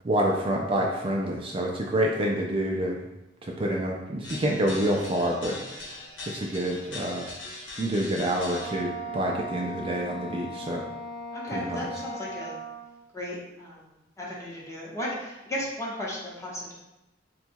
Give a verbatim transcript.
waterfront bike friendly. So it's a great thing to do to, to put in a, you can't go real far, but it's a good, uh, you do a good hour or two bike at the end of the day on the beach. So okay, well, that sounds like a great um, avenue to do it. What, I guess one question that pops into